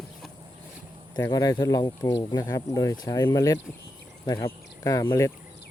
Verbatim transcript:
แต่ก็ได้ทดลองปลูกนะครับโดยใช้เมล็ดนะครับกล้าเมล็ด